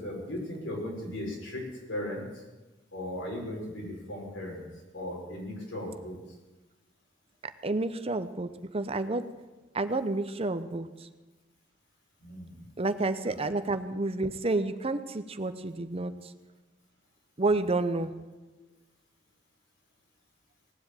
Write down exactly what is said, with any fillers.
So, do you think you're going to be a strict parent, or are you going to be the fun parent, or a mixture of both? A mixture of both because I got I got a mixture of both. Like I said, like I've, we've been saying, you can't teach what you did not, what you don't know.